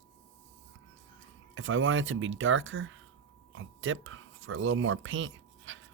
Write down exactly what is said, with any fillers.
If I want it to be darker, I'll dip for a little more paint.